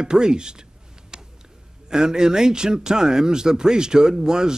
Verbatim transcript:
priest. And in ancient times, the priesthood was